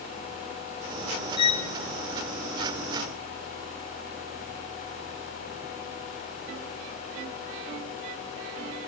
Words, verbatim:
(no speech)